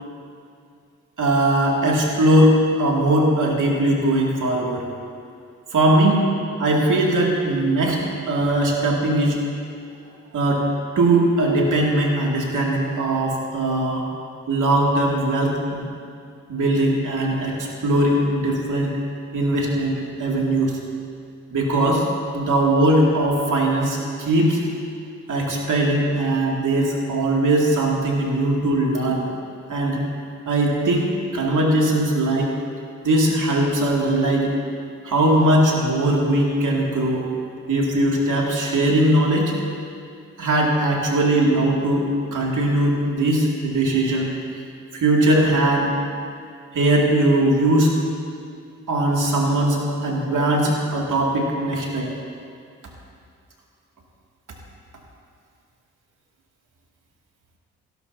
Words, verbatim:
uh, explore uh, more uh, deeply going forward. For me, I feel that next uh, stepping is uh, to uh, depend my understanding of uh, long-term wealth building and exploring different investment avenues because the world of finance keeps expanding and there's always something new to learn, and I think conversations like this helps us realize how much more we can grow if you start sharing knowledge had actually loved to continue this decision. Future had here you views on someone's advanced uh, topic next time.